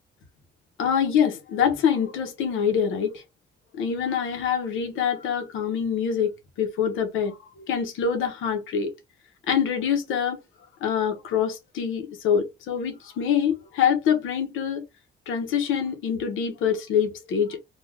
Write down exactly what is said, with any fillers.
Uh, yes, that's an interesting idea, right? Even I have read that uh, calming music before the bed can slow the heart rate and reduce the uh, cortisol, so which may help the brain to transition into deeper sleep stage.